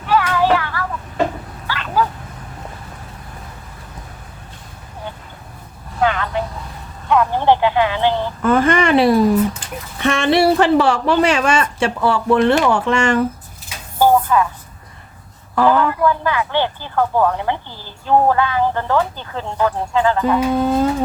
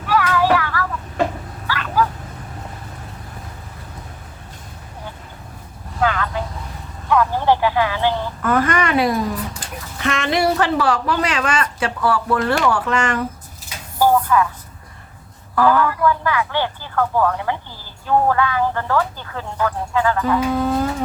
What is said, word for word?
หาหนึ่งหาหนึ่งได้กับหาหนึ่งอ๋อห้าหนึ่งหาหนึ่งเพิ่นบอกว่าแม่ว่าจะออกบนหรือออกล่างโตค่ะอ๋อส่วนมากเลขที่เขาบอกเนี่ยมันสีอยู่ล่างโดนๆที่ขึ้นบนแค่นั้นแหละค่ะ